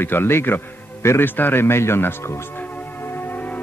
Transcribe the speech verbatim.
allegro per restare meglio nascosta.